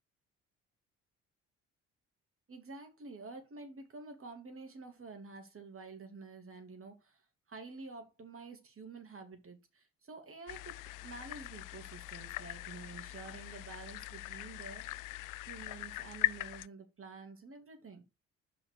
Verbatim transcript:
Exactly. Earth might become a combination of a natural wilderness and, you know, highly optimized human habitats. So A I could manage the ecosystems, like, you know, ensuring the balance between the humans, animals, and the plants and everything.